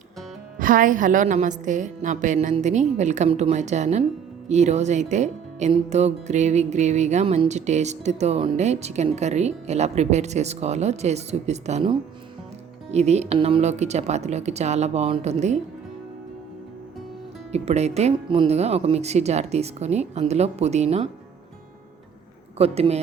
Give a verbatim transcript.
Hi hello నమస్తే, నా పేరు Nandini. Welcome to my channel. ఈరోజైతే ఎంతో గ్రేవీ గ్రేవీగా మంచి టేస్ట్తో ఉండే చికెన్ కర్రీ ఎలా ప్రిపేర్ చేసుకోవాలో చేసి చూపిస్తాను. ఇది అన్నంలోకి చపాతీలోకి చాలా బాగుంటుంది. ఇప్పుడైతే ముందుగా ఒక మిక్సీ జార్ తీసుకొని అందులో పుదీనా, కొత్తిమీర,